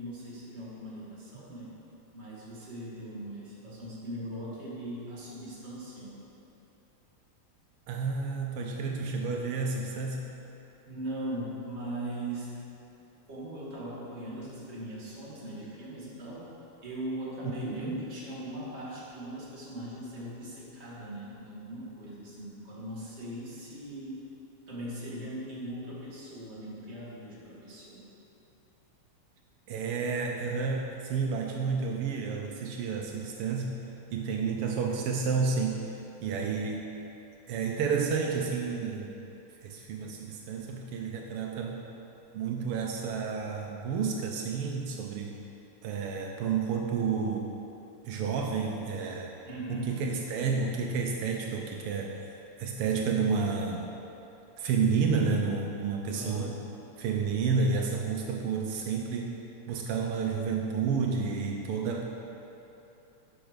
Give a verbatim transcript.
não sei se tem alguma ligação, né? Mas você deu é, citações que me lembrou aquele A Substância. Ah, pode crer, tu chegou a ver a substância? Não, mas como eu estava acompanhando essas premiações, né, de filmes e tal, eu acabei vendo que tinha alguma parte que uma das personagens é obcecada, né, em alguma coisa assim. Agora eu não sei se também seria em outra pessoa, né, criado de outra pessoa. É, aham, sim, bate muito. Eu vi, eu assisti a substância e tem muita essa obsessão, sim. E aí é interessante, assim, esse filme A Substância, porque ele retrata muito essa busca, assim, sobre para um corpo jovem, é, o que que é estética, o que que é estética, o que que é a estética de uma feminina, né, num- numa pessoa Aham. feminina e essa busca por sempre buscar uma juventude e toda